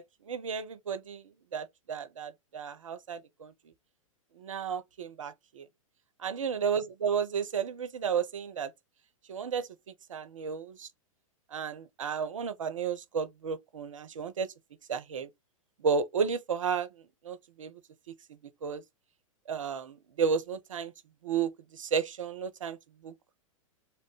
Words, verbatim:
maybe everybody that that that that are outside the country now came back here. And you know, there was there was a celebrity that was saying that she wanted to fix her nails, and uh, one of her nails got broken, and she wanted to fix her hair, but only for her not to be able to fix it because um there was no time to book the section, no time to book